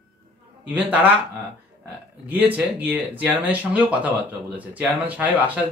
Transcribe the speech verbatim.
Even তারা গিয়েছে, গিয়ে চেয়ারম্যানের সঙ্গেও কথাবার্তা বলেছে। চেয়ারম্যান সাহেব আশ্বাস